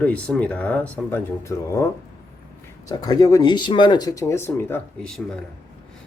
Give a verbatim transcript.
있습니다. 선반 중투로. 자, 가격은 이십만 원 책정했습니다. 이십만 원.